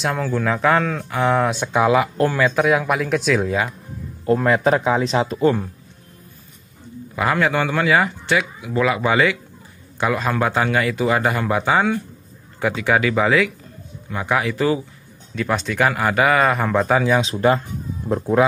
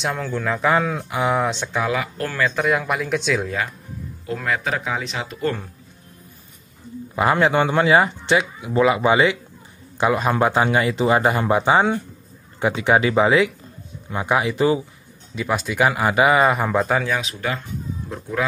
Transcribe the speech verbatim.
Bisa menggunakan uh, skala ohm meter yang paling kecil ya, ohm meter kali satu ohm. Paham ya teman-teman ya? Cek bolak-balik. Kalau hambatannya itu ada hambatan, ketika dibalik maka itu dipastikan ada hambatan yang sudah berkurang.